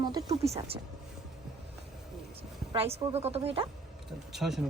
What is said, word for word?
মধ্যে two piece আছে। Price পড়বে কত ভাই এটা? ছয়শো